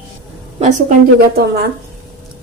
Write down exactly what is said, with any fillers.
Masukkan juga tomat.